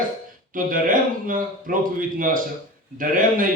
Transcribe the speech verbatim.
то даремна проповідь наша, даремна